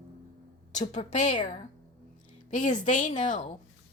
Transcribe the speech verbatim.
to prepare, because they know